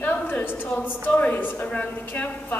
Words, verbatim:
Elders told stories around the campfire.